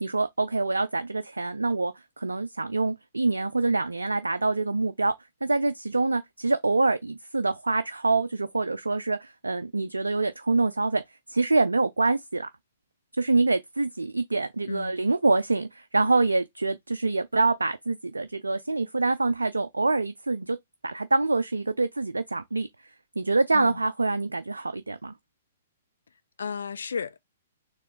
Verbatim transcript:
你说 OK 我要攒这个钱，那我可能想用一年或者两年来达到这个目标。那在这其中呢，其实偶尔一次的花超，就是或者说是嗯、呃，你觉得有点冲动消费，其实也没有关系啦。就是你给自己一点这个灵活性，嗯、然后也觉就是也不要把自己的这个心理负担放太重，偶尔一次你就把它当做是一个对自己的奖励。你觉得这样的话会让你感觉好一点吗？呃，是，